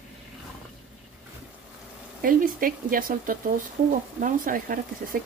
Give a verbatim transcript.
El bistec ya soltó todo su jugo. Vamos a dejar a que se seque.